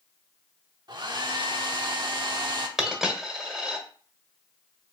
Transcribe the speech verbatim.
(no speech)